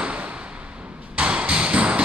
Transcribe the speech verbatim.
(no speech)